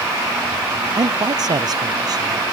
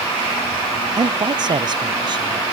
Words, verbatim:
I'm quite satisfied.